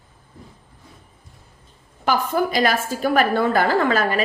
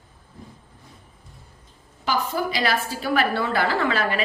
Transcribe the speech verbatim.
പഫും എലാസ്റ്റിക്കും വരുന്നതുകൊണ്ടാണ് നമ്മൾ അങ്ങനെ